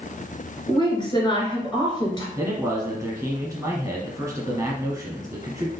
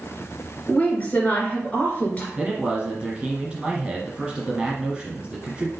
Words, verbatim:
Wiggs and I have often... Then it was that there came into my head the first of the mad notions that contributed